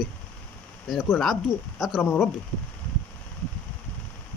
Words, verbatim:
لأن يكون العبد أكرم من ربه.